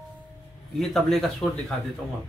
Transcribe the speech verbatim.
ये तबले का स्वर दिखा देता हूँ आपको।